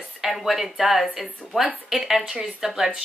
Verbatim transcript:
And what it does is once it enters the bloodstream,